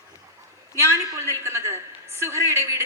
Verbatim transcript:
ഞാനിപ്പോൾ നിൽക്കുന്നത് സുഹറയുടെ വീട്